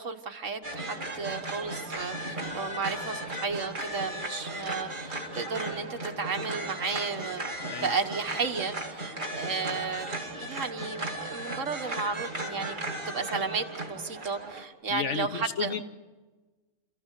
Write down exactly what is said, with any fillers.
أدخل في حياة حد خالص لو معرفة سطحية كده مش تقدر إن أنت تتعامل معاه بأريحية. آآ يعني مجرد المعروف يعني بتبقى سلامات بسيطة، يعني يعني لو حد تقصدي